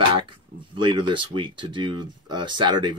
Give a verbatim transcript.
back later this week to do a Saturday